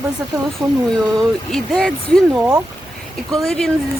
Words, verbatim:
Зателефоную, іде дзвінок, і коли він